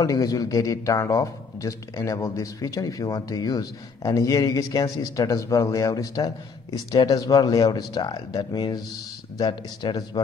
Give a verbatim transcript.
you guys will get it turned off. Just enable this feature if you want to use. And here you guys can see status bar layout style. Status bar layout style, that means that status bar